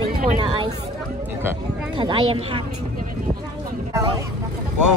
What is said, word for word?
Pour in ice. Okay. Because I am hot. Whoa.